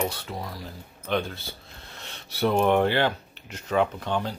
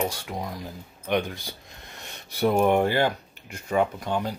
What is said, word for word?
Storm and others. So uh, yeah, just drop a comment.